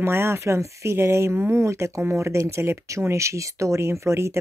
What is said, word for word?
Mai află în filele ei multe comori de înțelepciune și istorii înflorite